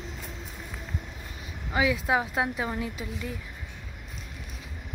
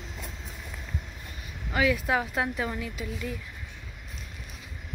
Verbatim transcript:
Hoy está bastante bonito el día.